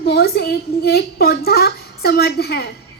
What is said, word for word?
बहुत से एक एक पौधा समर्थ है।